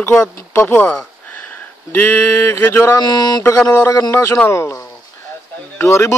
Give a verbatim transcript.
Kuat Papua di kejuaraan Pekan Olahraga Nasional dua ribu